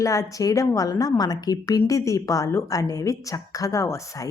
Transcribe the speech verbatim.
ఇలా చేయడం వలన మనకి పిండి దీపాలు అనేవి చక్కగా వస్తాయి.